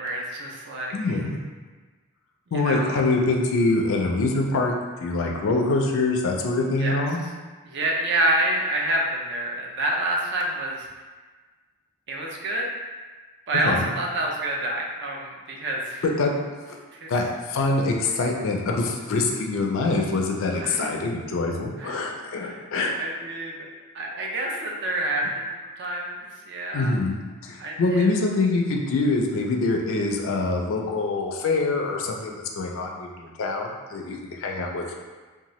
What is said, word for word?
where it's just like, Hmm. you Well, like, know have you been to an amusement park? Do you like roller coasters, that sort of thing at all? Yes. Yeah, yeah, I I have been there, and that last time was it was good, but I also Okay. thought that was gonna die, um, because But that this that fun excitement of risking your life, wasn't that I exciting and joyful? I mean, I I guess that there have been times, yeah. Mhm. I Well, maybe did something you could do is maybe there is a local fair or something that's going on in your town that you can hang out with